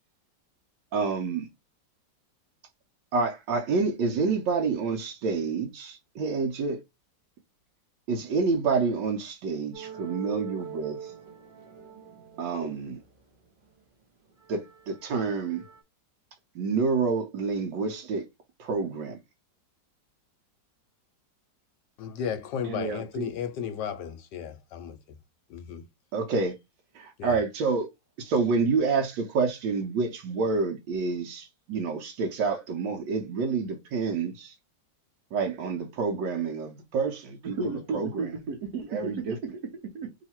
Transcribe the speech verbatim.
Um, are are any is anybody on stage? Hey, Angel, is anybody on stage familiar with um the the term neuro linguistic programming? Yeah, coined by Anthony Anthony Robbins. Yeah, I'm with you. Mm-hmm. Okay. Yeah. All right. So so when you ask the question, which word is, you know, sticks out the most, it really depends, right, on the programming of the person. People are programmed very different.